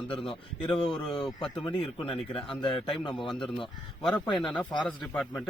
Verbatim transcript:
வந்திருந்தோம். இரவு ஒரு பத்து மணி இருக்கும்னு நினைக்கிறேன். அந்த டைம் நம்ம வந்திருந்தோம். வரப்ப என்னன்னா ஃபாரஸ்ட் டிபார்ட்மெண்ட்